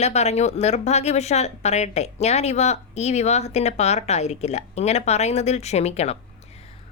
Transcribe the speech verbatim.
പറഞ്ഞു, നിർഭാഗ്യവശാൽ പറയട്ടെ, ഞാൻ ഇവ ഈ വിവാഹത്തിൻ്റെ പാർട്ടായിരിക്കില്ല. ഇങ്ങനെ പറയുന്നതിൽ ക്ഷമിക്കണം.